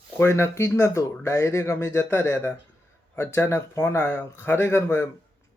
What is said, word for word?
કોઈ નક્કી જ નહોતું. ડાયરેક્ટ અમે જતા રહ્યા હતા. અચાનક ફોન આવ્યો. ખરેખર